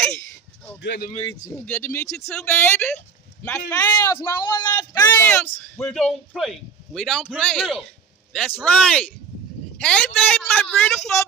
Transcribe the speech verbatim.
Good to meet you. Good to meet you too, baby. My fams, my online fams. We don't play. We don't play. That's right. Hey, baby, my beautiful